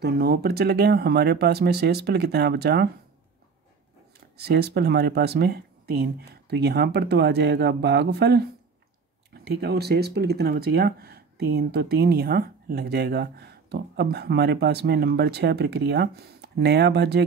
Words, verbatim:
तो नौ पर चले गए। हमारे पास में शेषफल कितना बचा, शेषफल हमारे पास में तीन, तो यहाँ पर तो आ जाएगा भागफल, ठीक है, और शेषफल कितना बच गया, तीन, तो तीन यहाँ लग जाएगा। तो अब हमारे पास में नंबर छः प्रक्रिया, नया भाज्य